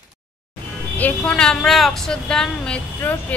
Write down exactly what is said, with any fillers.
এখন আমরা অক্ষরধাম মেট্রো